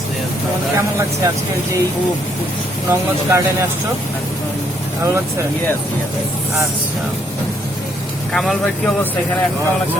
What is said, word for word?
কেমন লাগছে আজকে যে রংগঞ্জ গার্ডেনে আসছো? ভালো লাগছে? আচ্ছা, কামাল ভাই কি অবস্থা এখানে? এখন কেমন লাগছে?